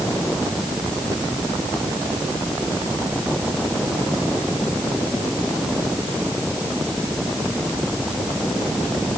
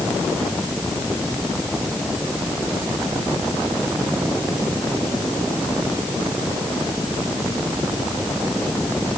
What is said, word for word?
(no speech)